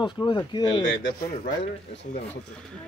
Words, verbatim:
Los clubes aquí de... El de Death Rider es el de nosotros.